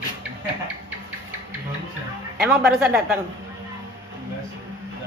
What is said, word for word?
Emang barusan datang?